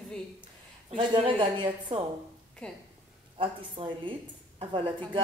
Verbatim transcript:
רגע, רגע, אני אעצור. כן. את ישראלית, אבל את הגעת...